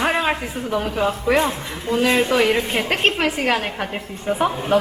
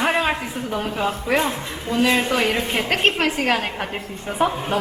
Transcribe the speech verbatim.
활용할 수 있어서 너무 좋았고요. 오늘 또 이렇게 뜻깊은 시간을 가질 수 있어서 너무